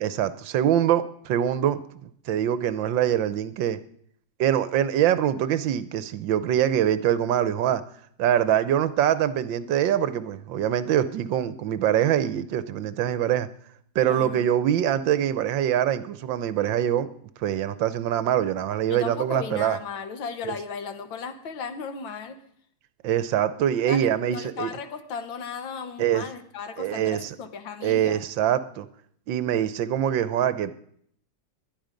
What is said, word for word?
Exacto. Segundo, segundo, te digo que no es la Geraldine que... que no, en- ella me preguntó que si, que si yo creía que había hecho algo malo. Dijo, ah, la verdad yo no estaba tan pendiente de ella porque pues obviamente yo estoy con, con mi pareja y yo estoy pendiente de mi pareja. Pero lo que yo vi antes de que mi pareja llegara, incluso cuando mi pareja llegó, pues ella no estaba haciendo nada malo. Yo nada más la iba Yo bailando con tampoco las vi nada peladas. mal, o sea, yo la vi Es, bailando con las pelas normal. exacto. Y O sea, ella no, me no le dice... estaba eh, recostando nada a un man, le Es, estaba recostando a sus es, propias amigas. exacto. Y me dice como que, joda, que